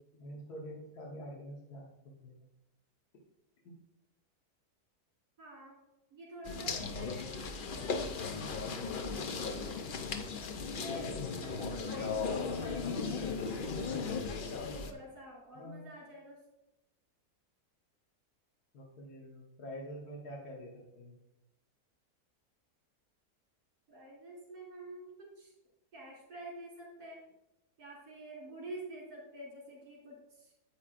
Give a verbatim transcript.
Metodologi kami ideas plan होते हैं। हाँ, ये थोड़ा सा थोड़ा सा और मजा आ जाएगा। तो फिर प्राइजेस में क्या क्या दे सकते हैं? प्राइजेस में हम कुछ कैश प्राइज दे सकते हैं या फिर गुडीज दे सकते हैं, जैसे कि कुछ